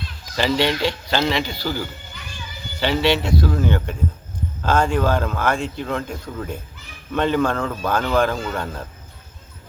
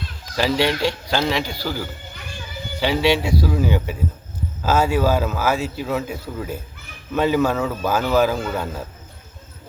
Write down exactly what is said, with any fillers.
Sunday అంటే sun అంటే సూర్యుడు, సండే అంటే సూర్యుని యొక్క దినం. ఆదివారం ఆదిత్యుడు అంటే సూర్యుడే. మళ్ళీ మనోడు భానువారం కూడా అన్నారు.